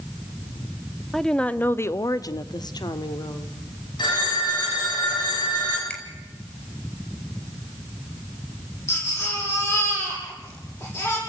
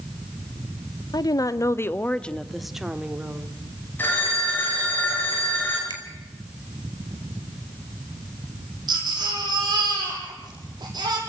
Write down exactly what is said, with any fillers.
I do not know the origin of this charming rose.